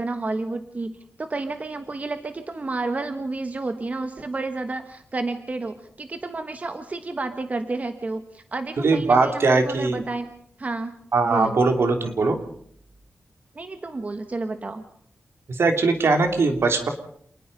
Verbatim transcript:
ना हॉलीवुड की, तो कहीं न कहीं हमको ये लगता है कि तुम मार्वल मूवीज़ जो होती है ना उससे बड़े ज़्यादा कनेक्टेड हो, क्योंकि तुम हमेशा उसी की बातें करते रहते हो। और देखो एक्चुअली कहीं न कहीं बात हम क्या है तुमको कि अगर बताएँ। हाँ, हाँ, बोलो। बोलो, बोलो, तुम बोलो। नहीं, नहीं तुम बोलो, चलो बताओ। जैसे एक्चुअली क्या है ना कि बचपन